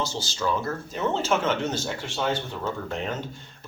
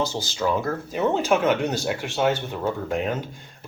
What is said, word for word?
muscles stronger. And we're only talking about doing this exercise with a rubber band.